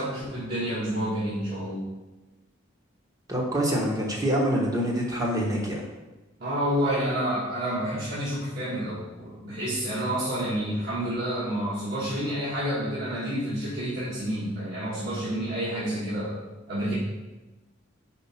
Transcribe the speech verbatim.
أشوف الدنيا من وجهي إن شاء الله. طب كويس، يعني ما كانش في امل ان الدنيا دي تتحل هناك يعني. اه هو يعني انا انا ما بحبش حد يشك فيا من الاول، بحس يعني انا اصلا يعني الحمد لله ما صدرش مني اي حاجه قبل كده. انا دي في الشركه دي ثلاث سنين، فاهم يعني انا ما صدرش مني اي حاجه زي كده قبل كده.